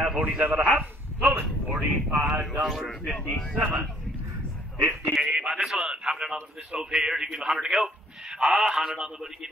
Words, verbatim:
forty-seven and a half. Sold it. forty-five dollars and fifty-seven cents. fifty on this one. one hundred on the this over here. You give a hundred to go. A hundred on the buddy.